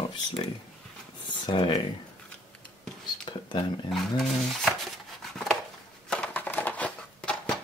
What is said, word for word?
obviously. So just put them in there.